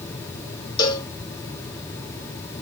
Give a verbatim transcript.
(no speech)